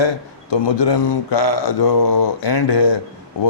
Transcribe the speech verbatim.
है तो मुजरिम का जो एंड है वो